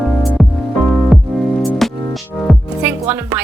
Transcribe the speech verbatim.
I think one of my